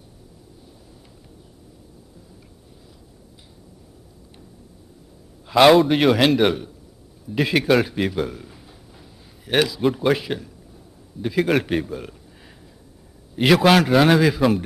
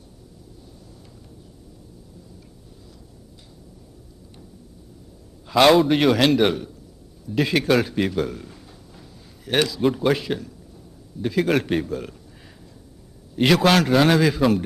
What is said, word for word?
How do you handle difficult people? Yes, good question. Difficult people. You can't run away from